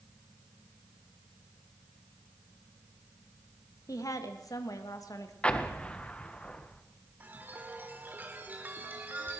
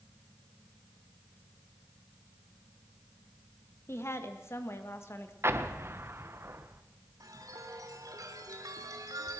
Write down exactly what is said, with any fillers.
He had in some way lost unexpectedly.